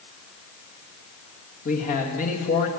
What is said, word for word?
We have many foreign